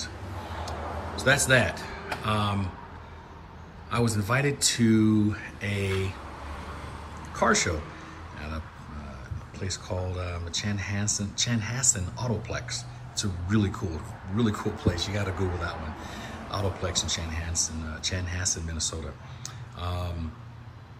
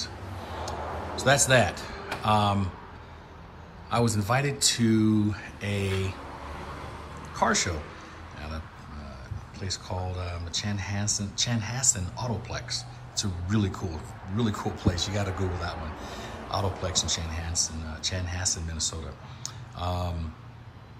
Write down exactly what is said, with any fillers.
So that's that. Um, I was invited to a car show at a uh, place called um, Chanhassen, Chanhassen Autoplex. It's a really cool, really cool place. You got to Google that one. Autoplex in Chanhassen, uh, Chanhassen, Minnesota. Um,